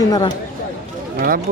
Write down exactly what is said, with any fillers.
তিনারা